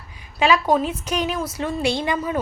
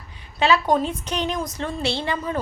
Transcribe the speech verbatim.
त्याला कोणीच खेळणे उचलून देईना म्हणून